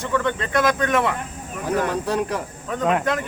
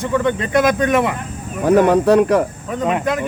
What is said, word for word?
ಕೊಡ್ಬೇಕು ಬೇಕಾದ ಅಪ್ಪಿರ್ಲವ ಒಂದು ಮಂತನಕ ಒಂದು ಮಂತನಕ